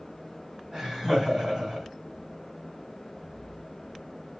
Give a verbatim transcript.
(no speech)